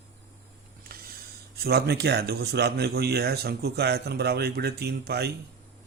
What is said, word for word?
शुरुआत में क्या है, देखो शुरुआत में देखो ये है शंकु का आयतन बराबर एक बटे तीन पाई